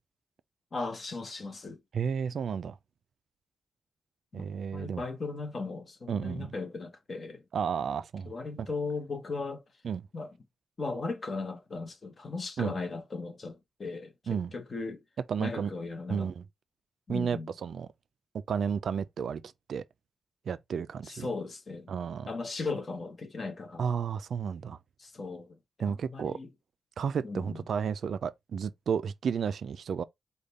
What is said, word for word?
ああ、します、します。へえ、そうなんだ。あまえー、でも、りバイトの中もそんなにうんうん。仲良くなくて、ああ、そう。割なんか、と僕は、うん、まあ、まあ悪くはなかったんですけど、楽しくはなうん、いなって思っちゃって、結うん。局、やっぱなんか、長くはやらなかった。うん。みんなやっぱうん。その、お金のためって割り切ってやってる感じ。そうですね。あんあま仕事とかもできないかあ、ら、ああ、そうなんだ。そう。でもあん結構、まり、カフェって本当うん。大変そう。なんかずっとひっきりなしに人が